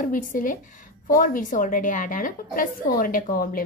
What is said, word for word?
bits, four bits already add on, plus four in the complement.